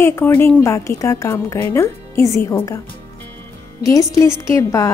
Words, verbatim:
According बाकी का काम करना इजी होगा। गेस्ट लिस्ट के बाद